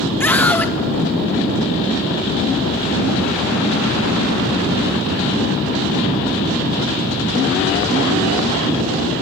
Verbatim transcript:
(no speech)